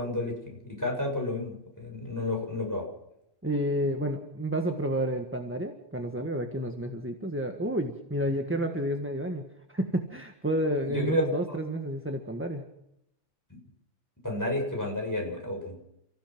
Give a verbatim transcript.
Cuando y Cata pues lo, no, lo, no lo probó. Y bueno, vas a probar el Pandaria cuando salga de aquí unos mesecitos. Ya, uy, mira, ya qué rápido, ya es medio año. Puede, Yo en creo unos dos, tres meses ya sale Pandaria. Pandaria es que Pandaria es nuevo.